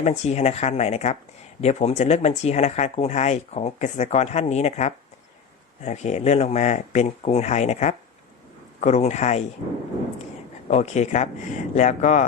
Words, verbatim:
บัญชีธนาคารใหม่นะครับเดี๋ยวผมจะเลือกบัญชีธนาคารกรุงไทยของเกษตรกรท่านนี้นะครับโอเคเลื่อนลงมาเป็นกรุงไทยนะครับกรุงไทยโอเคครับแล้วก็